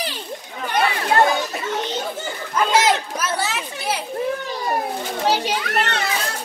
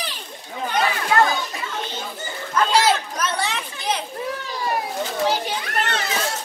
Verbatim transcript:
Okay, my last gift.